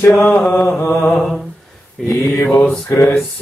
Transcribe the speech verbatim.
и воскресенье.